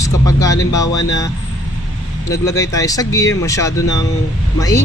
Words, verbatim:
Kapag halimbawa na naglagay tayo sa gear, masyado ng mainit,